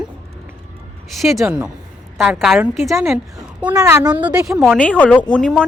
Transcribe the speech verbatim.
সেজন্য। তার কারণ কি জানেন? ওনার আনন্দ দেখে মনেই হলো উনি মনে